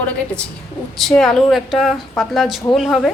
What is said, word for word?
করে কেটেছি। উচ্ছে আলুর একটা পাতলা ঝোল হবে।